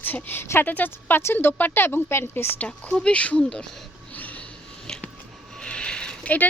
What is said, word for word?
সাথে পাচ্ছেন দোপাট্টা এবং প্যান্ট পিসটা খুবই সুন্দর। এটা